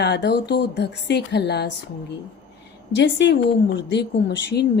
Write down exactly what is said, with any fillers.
यादव तो धक से खलास होंगे। जैसे वो मुर्दे को मशीन में